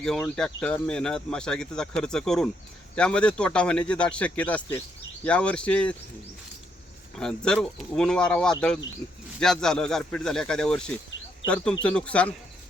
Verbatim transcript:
घेऊन ट्रॅक्टर मेहनत मशागतीचा खर्च करून त्यामध्ये तोटा होण्याची दाट शक्यता असते। यावर्षी जर ऊन वारा वादळ जास्त झालं, गारपीट झालं एखाद्या वर्षी, तर तुमचं नुकसान